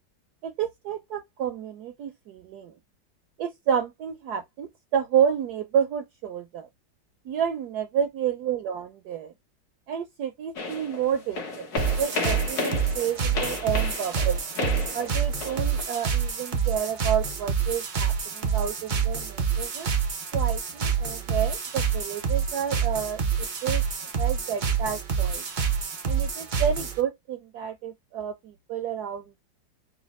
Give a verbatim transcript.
It is like a community feeling. If something happens, the whole neighborhood shows up. You are never really alone there. And cities feel more dangerous because everyone stays in their own bubble. Uh, they don't uh, even care about what is happening out in their neighborhood. So I think uh, here the villages are, uh, it is like get that point. And it is very good thing that if uh, people around